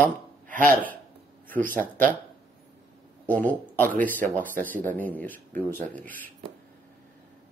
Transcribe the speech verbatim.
Hər fürsətdə onu aqressiya vasitəsilə nə edir? Büruzə verir.